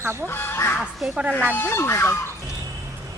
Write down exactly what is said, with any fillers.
খাবো, আজকেই করা লাগবে নিয়ে যাই।